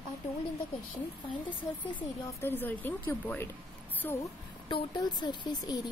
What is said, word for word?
are told in the question, find the surface area of the resulting cuboid. So total surface area